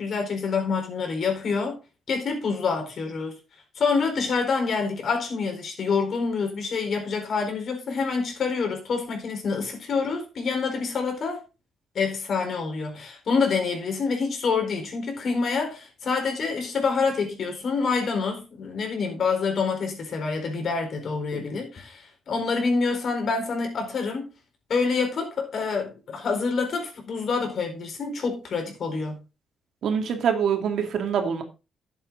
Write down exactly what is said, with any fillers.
Güzelce bize lahmacunları yapıyor. Getirip buzluğa atıyoruz. Sonra dışarıdan geldik, aç mıyız, işte yorgun muyuz, bir şey yapacak halimiz yoksa hemen çıkarıyoruz. Tost makinesinde ısıtıyoruz. Bir yanına da bir salata, efsane oluyor. Bunu da deneyebilirsin ve hiç zor değil. Çünkü kıymaya sadece işte baharat ekliyorsun. Maydanoz, ne bileyim bazıları domates de sever ya da biber de doğrayabilir. Onları bilmiyorsan ben sana atarım. Öyle yapıp e, hazırlatıp buzluğa da koyabilirsin. Çok pratik oluyor. Bunun için tabii uygun bir fırında bulmak